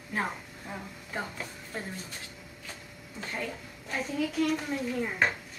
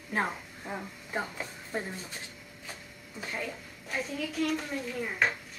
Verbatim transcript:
No. Oh. Go. Play the remote. Okay. I think it came from in here.